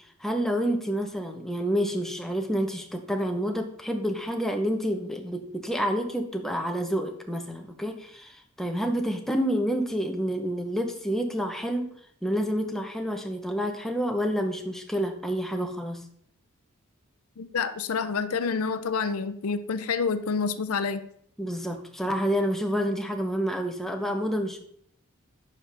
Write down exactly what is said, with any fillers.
هل لو انت مثلا يعني ماشي، مش عرفنا انت مش بتتبعي الموضة، بتحبي الحاجة اللي انت ب- بت- بتليق عليكي وبتبقى على ذوقك مثلا، اوكي. طيب هل بتهتمي ان انت ان إن اللبس يطلع حلو، انه لازم يطلع حلو عشان يطلعك حلوة، ولا مش مشكلة اي حاجة وخلاص؟ لا بصراحة بهتم ان هو طبعا ي- يكون حلو ويكون مظبوط عليا. بالظبط، بصراحة دي انا بشوف برضه دي حاجة مهمة قوي، سواء بقى موضة مش